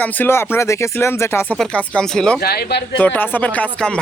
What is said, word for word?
কাম ছিল, আপনারা দেখেছিলেন যে টাচ আপের কাজ কাম ছিল, তো টাচ আপের কাজ কাম